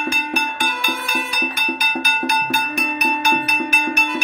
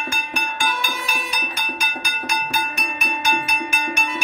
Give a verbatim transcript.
(no speech)